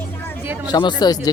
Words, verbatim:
সমস্ত